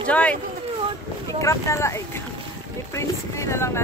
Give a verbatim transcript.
Joy, i-crop na lang. I-print screen na lang natin.